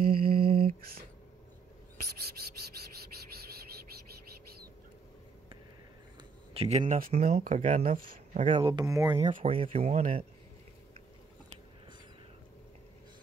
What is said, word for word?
Did you get enough milk? I got enough. I got a little bit more here for you if you want it.